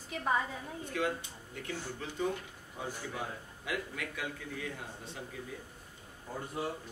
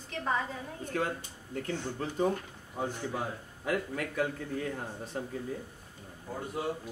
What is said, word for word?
उसके बाद है ना ये, उसके बाद लेकिन बुलबुल तुम और उसके बाद अरे मैं कल के लिए हाँ रसम के लिए और